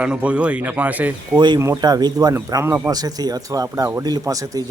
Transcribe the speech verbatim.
અનુભવી હોય એના પાસે કોઈ મોટા વિદ્વાન બ્રાહ્મણ પાસેથી અથવા આપણા વડીલ પાસેથી